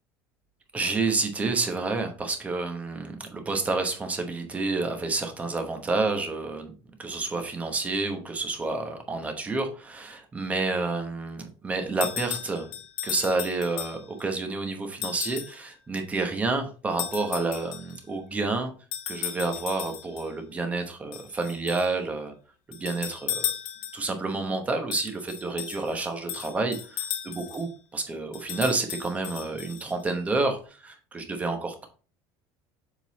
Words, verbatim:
J'ai hésité, c'est vrai, parce que, hem, le poste à responsabilité avait certains avantages, heu, que ce soit financier ou que ce soit en nature. Mais, hem, mais la perte que ça allait, heu, occasionner au niveau financier n'était rien par rapport à la, mmh, au gain que je vais avoir pour, heu, le bien-être, heu, familial, heu, le bien-être, heu, tout simplement mental aussi, le fait de réduire la charge de travail de beaucoup. Parce qu'au final, c'était quand même, heu, une trentaine d'heures que je devais encore